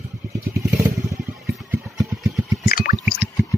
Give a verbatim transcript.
(no speech)